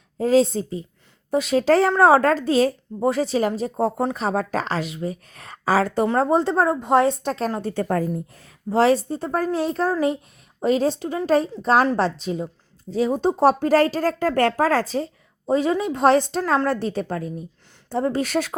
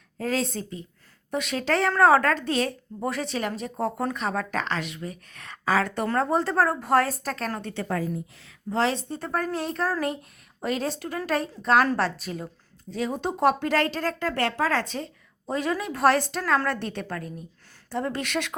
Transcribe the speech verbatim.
Recipe. তো সেটাই আমরা অর্ডার দিয়ে বসেছিলাম যে কখন খাবারটা আসবে। আর তোমরা বলতে পারো ভয়েসটা কেন দিতে পারিনি। ভয়েস দিতে পারিনি এই কারণেই, ওই রেস্টুরেন্টটায় গান বাজছিল, যেহেতু কপিরাইটের একটা ব্যাপার আছে, ওই জন্যই ভয়েসটা না আমরা দিতে পারিনি। তবে বিশ্বাস